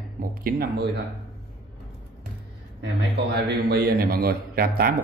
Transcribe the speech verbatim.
một chín năm mươi thôi. Nè, mấy con Realme này mọi người, RAM tám một